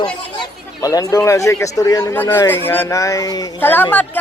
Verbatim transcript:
Palandong lang si kasturya ni Manay nga nay. Salamat.